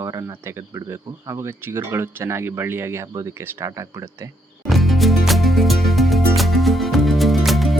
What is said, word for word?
ಅವರನ್ನು ತೆಗೆದುಬಿಡಬೇಕು. ಆವಾಗ ಚಿಗುರುಗಳು ಚೆನ್ನಾಗಿ ಬಳ್ಳಿಯಾಗಿ ಹಬ್ಬೋದಕ್ಕೆ ಸ್ಟಾರ್ಟ್ ಆಗಿಬಿಡುತ್ತೆ.